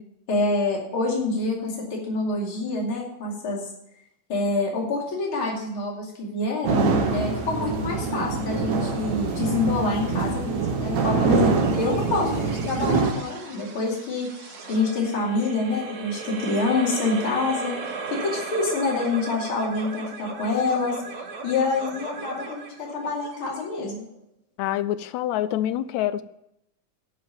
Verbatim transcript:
Eh, hoje em dia, com essa tecnologia, né, com essas, eh, oportunidades novas que vieram, eh, ficou muito mais fácil da gente desembolar em casa mesmo, né. Igual, por exemplo, eu não gosto de trabalhar fora não, depois que a gente tem família, né, a gente tem criança em casa, fica difícil, né, da gente achar alguém pra ficar com elas, e aí acaba que a gente quer trabalhar em casa mesmo. Ah, eu vou te falar, eu também não quero.